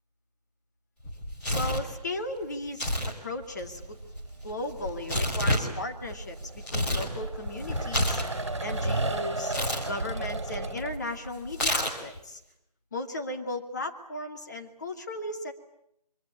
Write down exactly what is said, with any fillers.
Well, scaling these approaches gl- globally requires partnerships between local communities, N G Os, governments, and international media outlets. Multilingual platforms and culturally